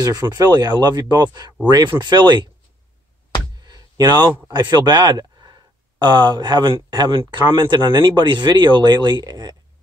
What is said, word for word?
are from Philly. I love you both. Ray from Philly. You know, I feel bad. Uh, haven't haven't commented on anybody's video lately.